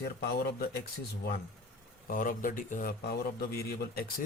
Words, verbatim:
here power of the x is one, power of the uh, power of the variable x is